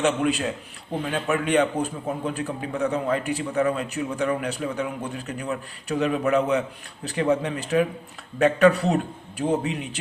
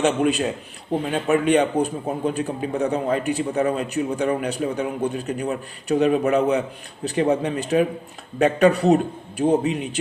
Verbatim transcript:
Bullish है वो मैंने पढ़ लिया आपको, उसमें कौन कौन सी कंपनी बताता हूँ, आईटीसी बता रहा हूँ, एचयूएल बता रहा हूँ, नेस्ले बता रहा हूँ, गोदरेज कंज्यूमर चौदह रुपये बढ़ा हुआ है। उसके बाद में मिस्टर बेक्टर फूड जो अभी नीचे